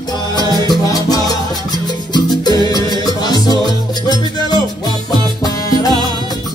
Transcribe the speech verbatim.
Ay, mamá, ¿qué pasó? Repítelo.